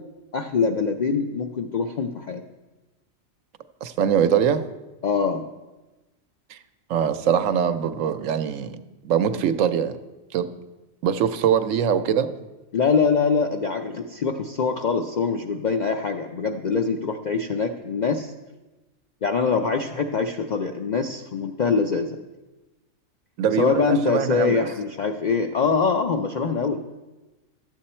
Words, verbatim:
احلى بلدين ممكن تروحهم في حياتك؟ اسبانيا وايطاليا. اه. آه الصراحه انا ب... ب... يعني بموت في ايطاليا. بجد. بشوف صور ليها وكده. لا لا لا لا، دي عج- سيبك من الصور خالص، الصور مش بتبين اي حاجه، بجد لازم تروح تعيش هناك. الناس، يعني انا لو هعيش في حته هعيش في ايطاليا، الناس في منتهى اللذاذه. ده سواء بيقولوا بقى الناس انت شبهنا قوي سايح اصلا. مش عارف ايه، اه اه اه هم شبهنا قوي.